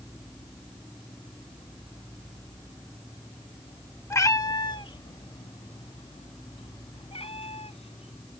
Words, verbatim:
(no speech)